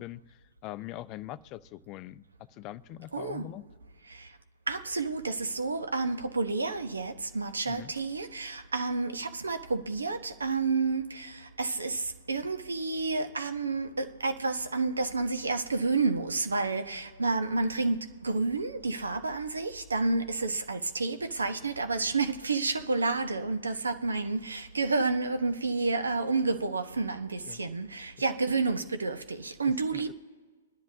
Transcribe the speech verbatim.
bin, äh, mir auch ein Matcha zu holen. Hast du damit schon mal Erfahrung Oh. gemacht? Absolut, das ist so ähm, populär jetzt, Mhm. Matcha-Tee. Ähm, ich habe es mal probiert. Ähm, es ist irgendwie ähm, äh, etwas, an das man sich erst gewöhnen muss, weil man, man trinkt grün, die Farbe an sich, dann ist es als Tee bezeichnet, aber es schmeckt wie Schokolade und das hat mein Gehirn irgendwie äh, umgeworfen ein Ja. bisschen. Ja, Es, gewöhnungsbedürftig. Und es, du, es, lieb